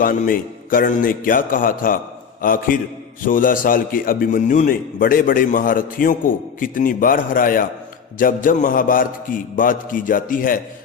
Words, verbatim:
कान में कर्ण ने क्या कहा था। आखिर सोलह साल के अभिमन्यु ने बड़े बड़े महारथियों को कितनी बार हराया। जब जब महाभारत की बात की जाती है